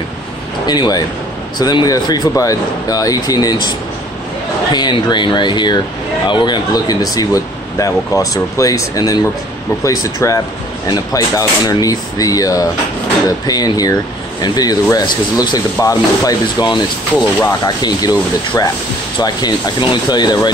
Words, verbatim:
Anyway, so then we got a three foot by uh, eighteen inch pan drain right here. Uh, we're gonna have to look into see what that will cost to replace, and then re replace the trap and the pipe out underneath the uh, the pan here, and video the rest, because it looks like the bottom of the pipe is gone. It's full of rock. I can't get over the trap, so I can't. I can only tell you that right